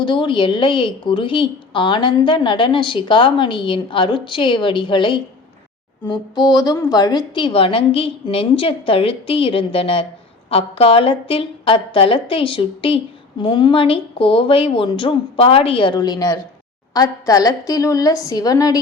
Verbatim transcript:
தூர் எல்லையை குறுகி ஆனந்த நடன சிகாமணியின் அருட்சேவடிகளை முப்போதும் வழுத்தி வணங்கி நெஞ்சத் தழுத்தி இருந்தனர். அக்காலத்தில் அத்தலத்தை சுட்டி மும்மணி கோவை ஒன்றும் பாடியருளினர். அத்தலத்திலுள்ள சிவனடி